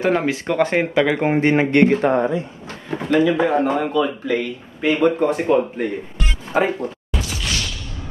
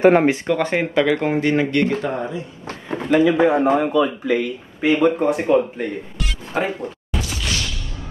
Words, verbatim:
Ito, na-miss ko kasi tagal kong hindi nag-gitara eh. Alam nyo ba yung ano, yung Coldplay? Favorite ko kasi Coldplay eh. Aray po.